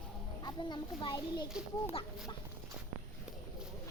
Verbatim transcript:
അപ്പം നമുക്ക് വയലിലേക്ക് പോകാം.